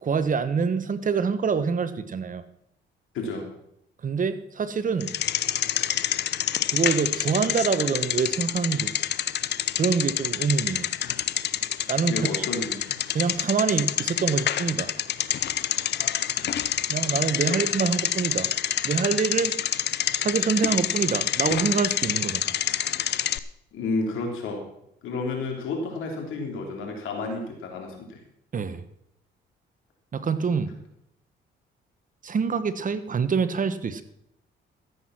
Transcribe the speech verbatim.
구하지 않는 선택을 한 거라고 생각할 수도 있잖아요. 그죠. 근데 사실은 그걸 이제 구한다라고는 왜 생각하는지 그런 게 좀 의문이에요. 나는 그, 그냥 가만히 있었던 것일 뿐이다. 그냥 나는 내 할 일만 한 것 뿐이다. 내 할 일을 하기 선택한 것 뿐이다 라고 생각할 수도 있는 거죠. 음 그렇죠. 그러면은 그것도 하나의 선택인 거죠. 나는 가만히 있겠다라는 선택. 네. 약간 좀 생각의 차이? 관점의 차이일 수도 있어요.